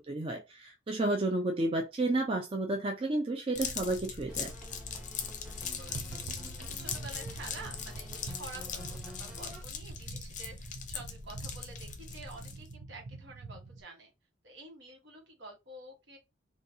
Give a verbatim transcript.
তৈরি হয়। তো সহজ অনুভূতি বা চেনা বাস্তবতা থাকলে কিন্তু সেটা সবাইকে ছুঁয়ে যায়। ছোটবেলায় ছাড়া মানে ছড়া গল্পটা বা গল্প নিয়ে বিদেশিদের সঙ্গে কথা বললে দেখি যে অনেকেই কিন্তু একই ধরনের গল্প জানে। তো এই মিলগুলো কি গল্পকে